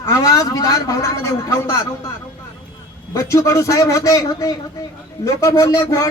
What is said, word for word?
आवाज विधान भवनामध्ये उठवतात। बच्चू कडू साहेब होते, लोक बोलले